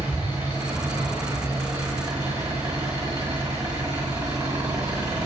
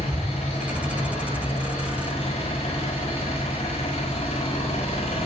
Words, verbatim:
(no speech)